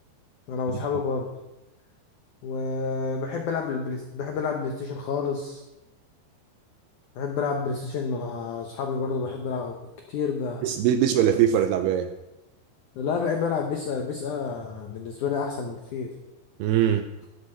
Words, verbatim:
انا واصحابي برضه. وبحب العب البلاي بحب العب بلاي ستيشن خالص. بحب العب بلاي ستيشن مع اصحابي برضه، بحب العب كتير بقى. بيس بيس ولا فيفا ولا تلعب ايه؟ لا بحب العب بيس بيس. بالنسبه لي احسن من فيفا. امم